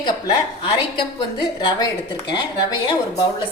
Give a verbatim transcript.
கப்பில் அரை கப் வந்து ரவை எடுத்திருக்கேன். ரவையை ஒரு பவுலில்